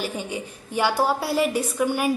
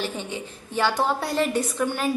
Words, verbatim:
लिखेंगे, या तो आप पहले डिस्क्रिमिनेंट